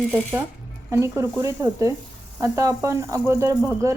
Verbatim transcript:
तसं आणि कुरकुरीत होतोय। आता आपण अगोदर भगर